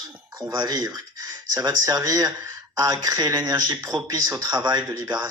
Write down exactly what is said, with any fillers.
qu'on va vivre. Ça va te servir à créer l'énergie propice au travail de libération.